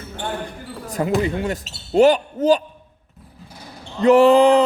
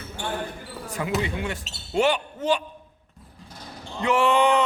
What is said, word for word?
장국이 흥분했어. 우와 우와. 야.